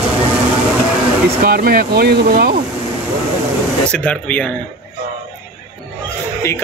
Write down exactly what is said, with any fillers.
इस कार में है कौन, ये तो बताओ। सिद्धार्थ भैया हैं।